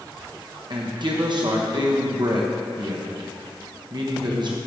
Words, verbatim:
and give us our daily bread, he added, meaning that his